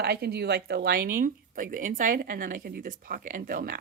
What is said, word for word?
I can do like the lining, like the inside, and then I can do this pocket and they'll match.